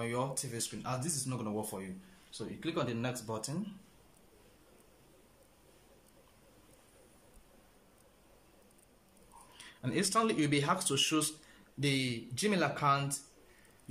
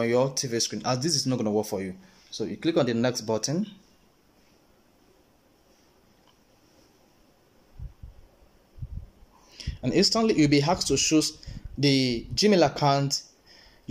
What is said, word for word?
your T V screen, as this is not going to work for you. So you click on the next button. And instantly you'll be asked to choose the Gmail account